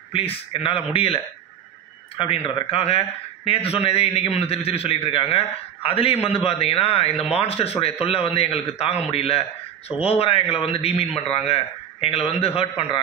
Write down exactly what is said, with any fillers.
Please என்னால் முடியலை அப்படின்றதற்காக நேற்று சொன்னதே இன்றைக்கும் வந்து திருப்பி திருப்பி சொல்லிகிட்டு இருக்காங்க. அதுலேயும் வந்து பார்த்தீங்கன்னா இந்த மான்ஸ்டர்ஸுடைய தொல்லை வந்து எங்களுக்கு தாங்க முடியல, ஸோ ஓவராக எங்களை வந்து டீமீன் பண்ணுறாங்க, எங்களை வந்து ஹர்ட் பண்ணுறாங்க.